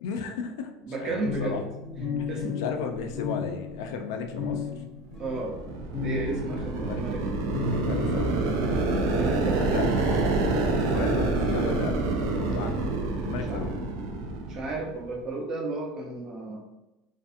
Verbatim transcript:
مكان بجد. بصراحة. اسم. مش عارف هما بيحسبوا على ايه اخر ملك في مصر. اه. ايه اسم اخر ملك؟ لا استنى. الملك فاروق. مش عارف والله، الفاروق ده اللي هو كان